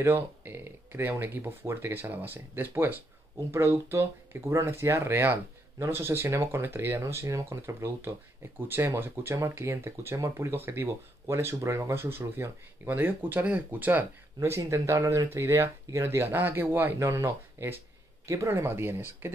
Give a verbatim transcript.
pero eh, crea un equipo fuerte que sea la base. Después, un producto que cubra una necesidad real. No nos obsesionemos con nuestra idea, no nos obsesionemos con nuestro producto. Escuchemos, escuchemos al cliente, escuchemos al público objetivo, cuál es su problema, cuál es su solución. Y cuando digo escuchar es escuchar, no es intentar hablar de nuestra idea y que nos digan, ah, qué guay. No, no, no, es ¿qué problema tienes? ¿Qué